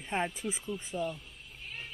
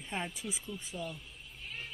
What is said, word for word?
Had two scoops of